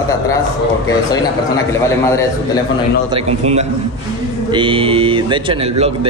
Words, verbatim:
atrás porque soy una persona que le vale madre su teléfono y no lo trae con funda. Y de hecho en el blog de